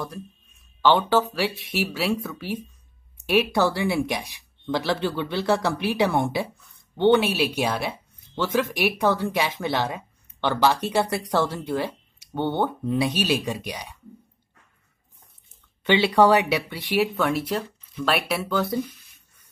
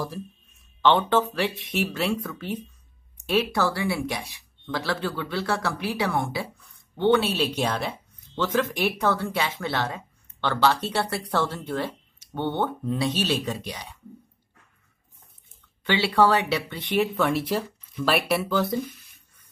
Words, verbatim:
thousand, out of which he brings rupees eight thousand in cash. मतलब जो goodwill का complete amount है वो नहीं लेके आ रहा है, वो सिर्फ eight thousand कैश में ला रहा है और बाकी का six thousand जो है वो वो नहीं लेकर के आया। फिर लिखा हुआ है depreciate furniture bye ten percent,